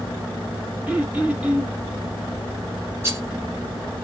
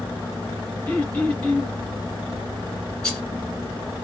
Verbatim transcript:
Mm-mm-mm.